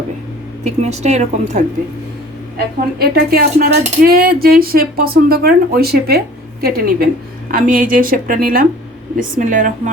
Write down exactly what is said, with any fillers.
থিকনেসটা এরকম থাকবে। এখন এটাকে আপনারা যে যেই শেপ পছন্দ করেন ওই শেপে কেটে নেবেন। আমি এই যে শেপটা নিলাম, বিসমিল্লাহির রহমানির